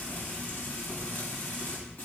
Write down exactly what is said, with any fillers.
(no speech)